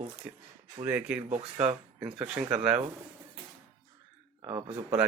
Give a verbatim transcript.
पूरे एक एक बॉक्स का इंस्पेक्शन कर रहा है वो। आप ऊपर